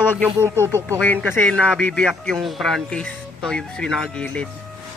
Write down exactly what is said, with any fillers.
Huwag nyo pong pupukpukin kasi nabibiyak yung crankcase. Ito yung pinakagilid.